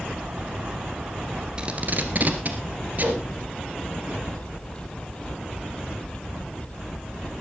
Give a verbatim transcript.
(no speech)